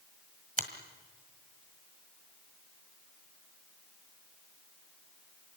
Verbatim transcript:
(no speech)